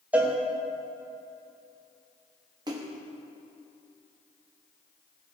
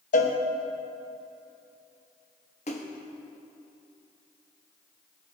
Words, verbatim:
(no speech)